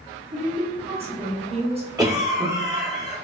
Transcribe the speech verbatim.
Would it be possible if he was dead?